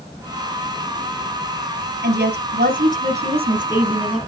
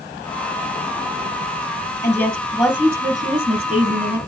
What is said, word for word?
And yet, was he to accuse Miss Daisy Minnick